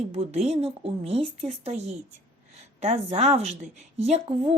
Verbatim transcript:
будинок у місті стоїть. Та завжди, як